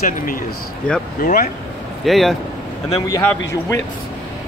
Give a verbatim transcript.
centimeters. Yep. You all right? Yeah, yeah. And then what you have is your width